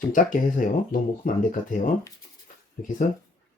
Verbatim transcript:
좀 작게 해서요. 너무 크면 안 될 것 같아요. 이렇게 해서